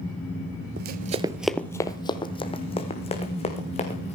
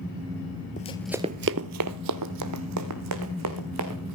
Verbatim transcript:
(no speech)